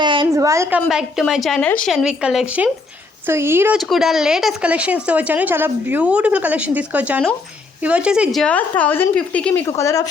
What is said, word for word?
Friends welcome back to my channel Shanvik collections. So ఈరోజు కూడా latest కలెక్షన్స్తో వచ్చాను. చాలా బ్యూటిఫుల్ కలెక్షన్ తీసుకొచ్చాను. ఇవి వచ్చేసి జస్ట్ థౌజండ్ ఫిఫ్టీకి మీకు కలర్ ఆప్షన్